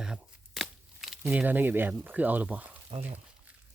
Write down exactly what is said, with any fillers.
นะครับนี่นี่เราหนึ่งแอบคือเอาหรือเปล่าเอาแล้ว